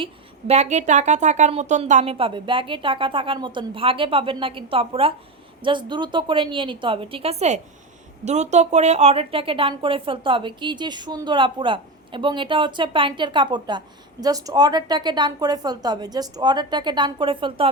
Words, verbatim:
ব্যাগে টাকা থাকার মতন দামে পাবে, ব্যাগে টাকা থাকার মতন, ভাগে পাবেন না কিন্তু আপুরা, জাস্ট দ্রুত করে নিয়ে নিতে হবে, ঠিক আছে? দ্রুত করে অর্ডারটাকে ডান করে ফেলতে হবে। কি যে সুন্দর আপুরা, এবং এটা হচ্ছে প্যান্টের কাপড়টা, জাস্ট অর্ডারটাকে ডান করে ফেলতে হবে, জাস্ট অর্ডারটাকে ডান করে ফেলতে হবে।